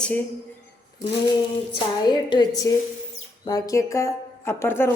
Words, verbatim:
വെച്ച് ഇനി ചായ ഇട്ട് വെച്ച് ബാക്കിയൊക്കെ അപ്പുറത്തെ